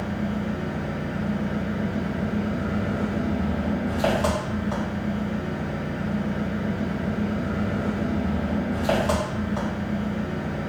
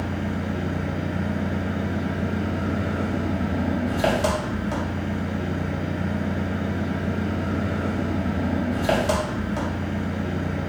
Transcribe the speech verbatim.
(no speech)